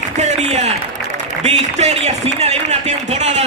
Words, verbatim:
Victoria, victoria final en una temporada.